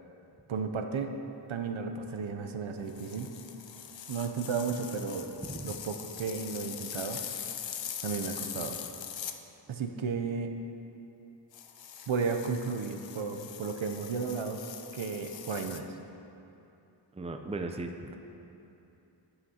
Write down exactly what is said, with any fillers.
Por mi parte, también la repostería me hace, me hace difícil. No he intentado mucho, pero lo poco que lo he intentado también me ha costado. Así que voy a concluir por, por lo que hemos dialogado que por ahí no es. No, bueno, sí.